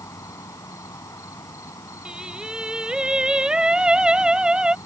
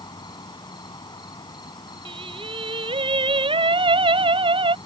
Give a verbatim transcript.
(no speech)